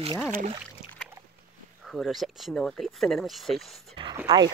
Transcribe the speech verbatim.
Ja, velho. Хорошо, ну, тридцать, наверное, шесть. Ай,